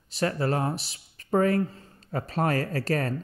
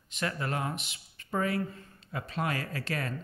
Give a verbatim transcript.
set the last spring, apply it again